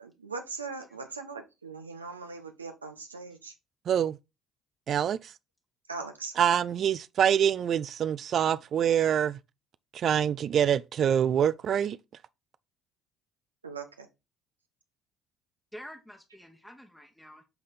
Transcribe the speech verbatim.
what's uh, what's Alex doing? He normally would be up on stage. Who? Alex? Alex. Um, he's fighting with some software, trying to get it to work right. Okay. Derek must be in heaven right now.